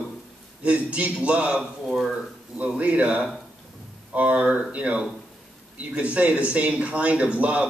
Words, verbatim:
his deep love for Lolita are, you know, you could say the same kind of love